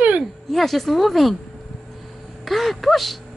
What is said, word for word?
Yeah, she's moving. God, push.